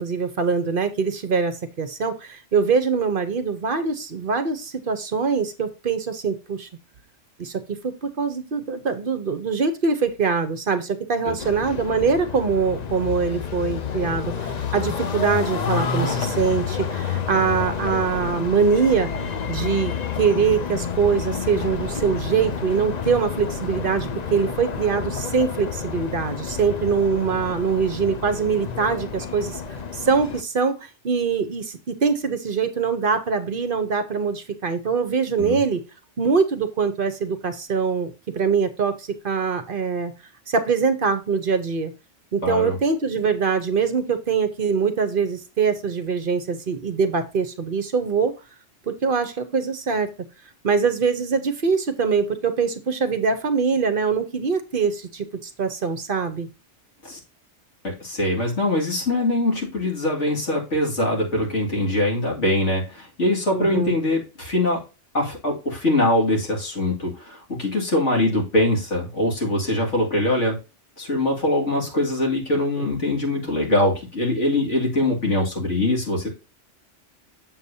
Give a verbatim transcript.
Inclusive eu falando, né, que eles tiveram essa criação, eu vejo no meu marido vários várias situações que eu penso assim: "Puxa, isso aqui foi por causa do da da do do do jeito que ele foi criado, sabe, isso aqui está relacionado à Exatamente. maneira como como ele foi criado, a dificuldade em falar como se sente, a a mania de querer que as coisas sejam do seu jeito e não ter uma flexibilidade, porque ele foi criado sem flexibilidade, sempre numa num regime quase militar de que as coisas são o que são e e se e tem que ser desse jeito, não dá para abrir, não dá para modificar". Então eu vejo Hum. nele muito do quanto essa educação, que para mim é tóxica, eh, se apresentar no dia a dia. Então eu Claro. tento de verdade, mesmo que eu tenha que muitas vezes ter essas divergências e e debater sobre isso, eu vou, porque eu acho que é a coisa certa. Mas às vezes é difícil também, porque eu penso: "Puxa vida, é a família, né, eu não queria ter esse tipo de situação", sabe? É, sei, mas não, mas isso não é nenhum tipo de desavença pesada, pelo que eu entendi, ainda bem, né. E aí só para eu Uhum. entender final a f a o final desse assunto, o que que o seu marido pensa, ou se você já falou para ele: "Olha, sua irmã falou algumas coisas ali que eu não entendi muito legal", que que ele ele ele tem uma opinião sobre isso, você